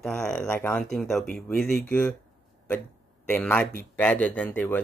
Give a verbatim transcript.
that like I don't think they'll be really good, but they might be better than they were